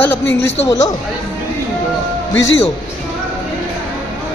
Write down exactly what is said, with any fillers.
अपनी इंग्लिश तो बोलो। बिजी हो?